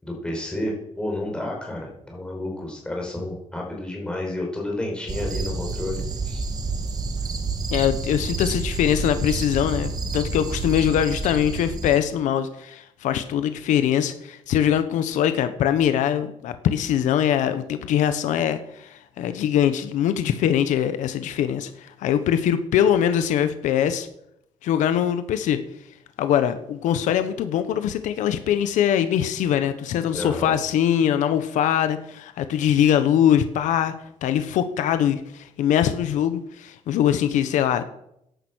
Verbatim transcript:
do P C, pô, não dá, cara, tá maluco, os caras são rápidos demais e eu todo lentinho ali no controle. É, eu, eu sinto essa diferença na precisão, né? Tanto que eu costumei jogar justamente o F P S no mouse. Faz toda a diferença. Se eu jogar no console, cara, pra mirar, a precisão e a, o tempo de reação é, é gigante. Muito diferente essa diferença. Aí eu prefiro, pelo menos assim, o F P S jogar no, no P C. Agora, o console é muito bom quando você tem aquela experiência imersiva, né? Tu senta no sofá assim, na almofada, aí tu desliga a luz, pá, tá ali focado, imerso no jogo. Um jogo assim que, sei lá,